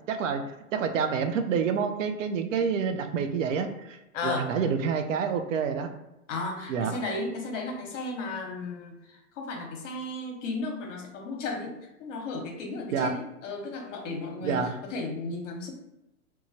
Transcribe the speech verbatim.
chắc là chắc là cha mẹ em thích đi cái món cái cái những cái đặc biệt như vậy á. Rồi Ờ. nãy giờ được hai cái ok rồi đó. À, cái Dạ. xe đấy cái xe đấy là cái xe mà ừm, không phải là cái xe kín đâu, mà nó sẽ có một trần ấy, nó hở cái kính ở phía trên Dạ. ấy, ờ, tức là mọi để mọi người Dạ. có thể nhìn ngắm